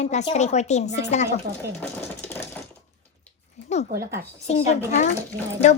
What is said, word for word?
Plus three, fourteen. six lang ako. Ano? Single. Ah, double.